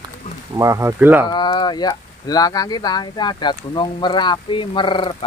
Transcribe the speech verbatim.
Mahagelang. Uh, ya, belakang kita itu ada Gunung Merapi Merbabu.